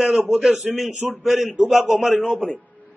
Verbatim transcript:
પોતે swimming suit પહેરીને દુબાકો મારીને ઓપનિંગ